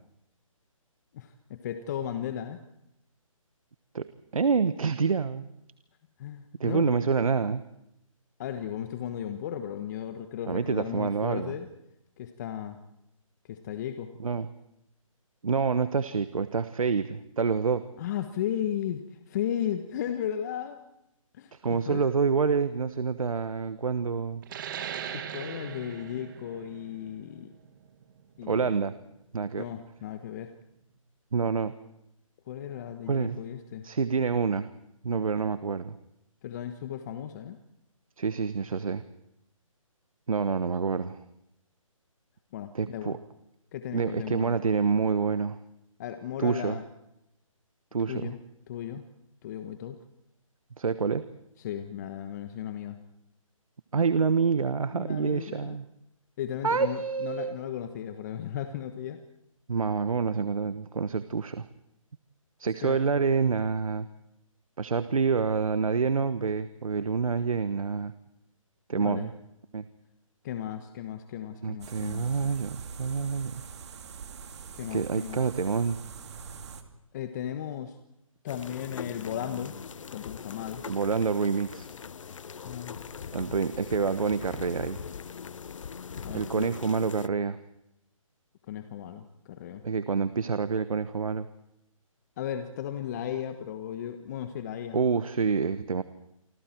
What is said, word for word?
Efecto Mandela, ¿eh? ¡Eh! ¿Qué he tirado? Te juro, no No, me suena nada, ¿eh? a ver, igual me estoy fumando yo un porro, pero yo creo A mí te estás recordar muy fumando algo. fuerte que está, que está Jacob. No. No, no está Chico, está Fade. Están los dos. Ah, Fade, Fade, es verdad. Como son los dos iguales, no se nota cuándo. ¿Cuál era el de Jacob y, y... Holanda. Nada que ver. No, nada que ver. No, no. ¿Cuál era la de ¿Cuál es? Jacob y este? Sí, tiene una. No, pero no me acuerdo. Pero también es súper famosa, ¿eh? Sí, sí, sí, yo sé. No, no, no me acuerdo. Bueno, da igual. Después. ¿Qué tenemos Es de que Mona Mona? tiene muy bueno. A ver, Mora Tuyo, la... tuyo. Tuyo, tuyo, tuyo muy top. ¿Sabes cuál es? Sí, me, la- me lo enseñó una amiga. Hay una amiga, Una ay, amiga. ella. Literalmente como no la, no la conocía, por ejemplo, no la conocía. Mamá, ¿cómo no vas a encontrar- conocer tuyo? Es Sexo en la que... arena, playa privada, nadie nos ve, hoy luna llena. Temón. Vale. También. ¿Qué más? ¿Qué más? ¿Qué más? ¿Qué No más? te ¿Qué más? vayas, vayas. ¿Qué Que más? ¿Qué hay más? cada temón. Eh, tenemos también el Volando, que tampoco está mal. Volando remix. Vale. Tanto en- es que Bad Bunny carrea ahí. A El ver, conejo malo carrea. conejo malo, carreo. Es que cuando empieza a rapear el conejo malo. A ver, está también la I A, pero yo... Bueno, sí, la I A. Uh, sí, es que temón.